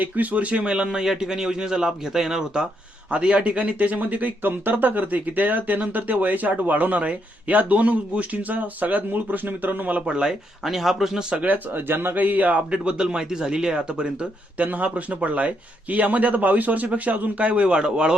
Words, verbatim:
एकवीस वर्षीय महिलांना या ठिकाणी योजनेचा लाभ घेता येणार होता. आता या ठिकाणी त्याच्यामध्ये काही कमतरता करते की त्या त्यानंतर ते वयाची अट वाढवणार आहे. या दोन गोष्टींचा सगळ्यात मूळ प्रश्न मित्रांनो मला पडलाय आणि हा प्रश्न सगळ्याच ज्यांना काही अपडेट बद्दल माहिती झालेली आहे आतापर्यंत त्यांना हा प्रश्न पडला आहे की यामध्ये आता बावीस वर्षापेक्षा अजून काय वय वाढ